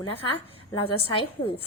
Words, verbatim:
นะคะเราจะใช้หู